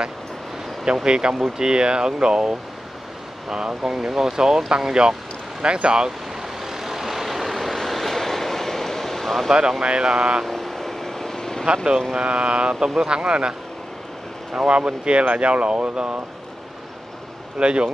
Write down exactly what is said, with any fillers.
Trong khi Campuchia, Ấn Độ à, con những con số tăng giọt đáng sợ. À, tới đoạn này là hết đường à, Tôn Đức Thắng rồi nè. À, qua bên kia là giao lộ à, Lê Duẩn.